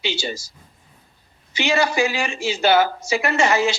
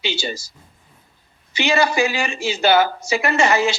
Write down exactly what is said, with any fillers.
teachers. Fear of failure is the second highest